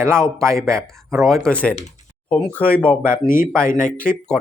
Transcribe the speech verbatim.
เล่าไปแบบ ร้อยเปอร์เซ็นต์ ผมเคยบอกแบบนี้ไปในคลิปก่อน